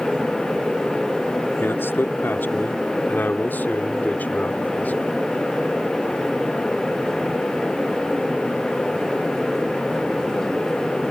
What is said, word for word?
Can't slip past me, and I will soon get you out of this.